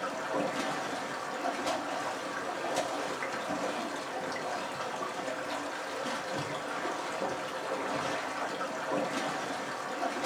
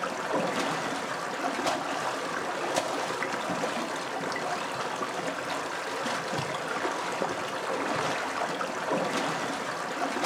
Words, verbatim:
(no speech)